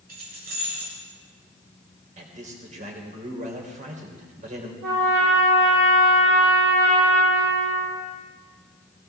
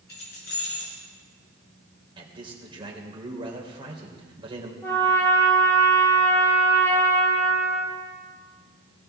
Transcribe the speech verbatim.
At this the dragon grew rather frightened, but in a...